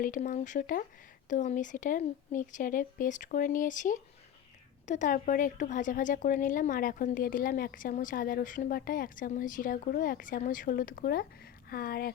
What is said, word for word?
Quality মাংসটা। তো আমি সেটা মিক্সচারে পেস্ট করে নিয়েছি। তো তারপরে একটু ভাজা ভাজা করে নিলাম। আর এখন দিয়ে দিলাম এক চামচ আদা রসুন বাটা, এক চামচ জিরা গুঁড়ো, এক চামচ হলুদ গুঁড়া আর এক